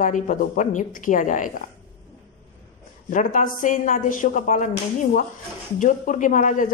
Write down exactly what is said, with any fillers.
सरकारी पदों पर नियुक्त किया जाएगा। दृढ़ता से इन आदेशों का पालन नहीं हुआ, जोधपुर के महाराजा